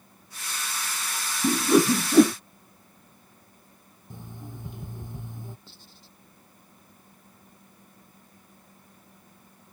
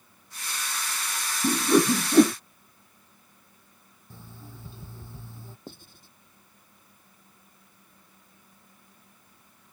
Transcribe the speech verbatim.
(no speech)